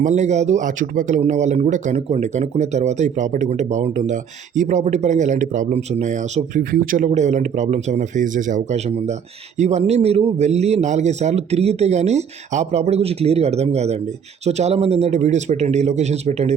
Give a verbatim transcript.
మళ్ళీ కాదు ఆ చుట్టుపక్కల ఉన్న వాళ్ళని కూడా కనుక్కోండి. కనుక్కున్న తర్వాత ఈ ప్రాపర్టీ కొంటే బాగుంటుందా, ఈ ప్రాపర్టీ పరంగా ఎలాంటి ప్రాబ్లమ్స్ ఉన్నాయా, సో ఫ్యూచర్లో కూడా ఎలాంటి ప్రాబ్లమ్స్ ఏమైనా ఫేస్ చేసే అవకాశం ఉందా, ఇవన్నీ మీరు వెళ్ళి నాలుగైదు సార్లు తిరిగితే కానీ ఆ ప్రాపర్టీ గురించి క్లియర్గా అర్థం కాదండి. సో చాలామంది ఏంటంటే వీడియోస్ పెట్టండి, లొకేషన్స్ పెట్టండి,